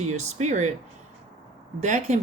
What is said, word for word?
your spirit, that can